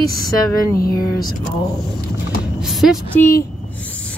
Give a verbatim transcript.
fifty-seven years old. fifty